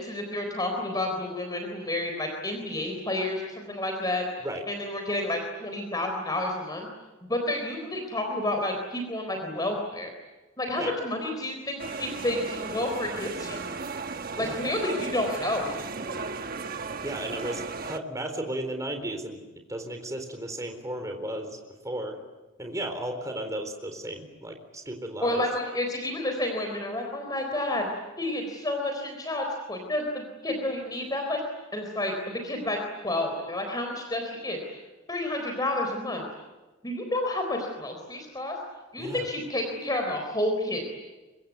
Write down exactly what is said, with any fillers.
is if you're talking about the women who married, like, N B A players or something like that, Right. and then we're getting, like, twenty thousand dollars a month, but they're usually talking about, like, people on, like, welfare. Like, how much money do you think these things welfare gets you? Like, clearly you don't know. Yeah, and it was cut massively in the nineties, and it doesn't exist in the same form it was before. And yeah, all cut on those those same like stupid Or lies. like it's even the same way when they're like, oh my god, he gets so much in child support. Does the kid really need that much? And it's like the kid's like twelve, and they're like, how much does he get? Three hundred dollars a month. Do you know how much groceries cost? You think Yeah. she's taking care of a whole kid?